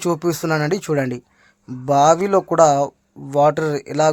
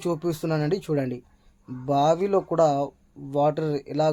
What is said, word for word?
చూపిస్తున్నానండి చూడండి. బావిలో కూడా వాటర్ ఎలా